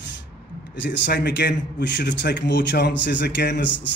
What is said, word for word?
Is it the same again? We should have taken more chances again as